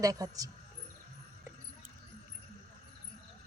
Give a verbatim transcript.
দেখাচ্ছি।